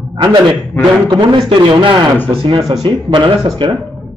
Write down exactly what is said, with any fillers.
Ándale, ah. como una estéreo, unas bocinas así. Bueno, de esas que eran.